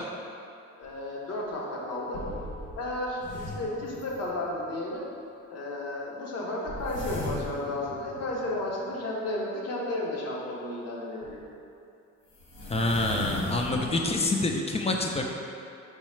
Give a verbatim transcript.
E, dört hafta kaldı. Eğer işte iki süre kazandı diyelim, e, bu sefer de Kayseri maçı aslında. Kayseri maçında kendi evinde, kendi evinde şampiyonluğu ilan ediyor. Ha, anladım. İkisi de, iki maçı da